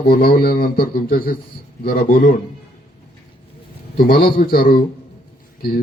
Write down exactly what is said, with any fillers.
बोलावल्यानंतर तुमच्याशीच जरा बोलून तुम्हालाच विचारू